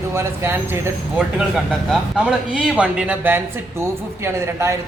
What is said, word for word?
ഇതുപോലെ സ്കാൻ ചെയ്ത് ഫോൾട്ടുകൾ കണ്ടെത്താം. നമ്മൾ ഈ വണ്ടിനെ ബെൻസ് ടു ഫിഫ്റ്റി ആണ്, ഇത് രണ്ടായിരത്തി